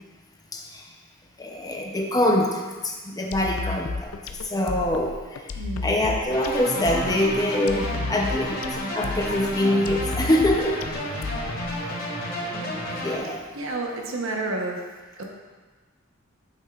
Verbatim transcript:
uh, the contact, the body contact. So I have to understand the, the adult after fifteen years. Yeah. Yeah, well, it's a matter of, of